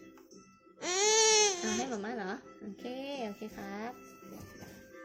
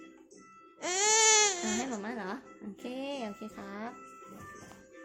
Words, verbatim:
ให้หมาม่าเหรอโอเคโอเคครับ